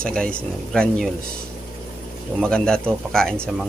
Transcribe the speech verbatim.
Sa guys, granules. So maganda to pakain sa mga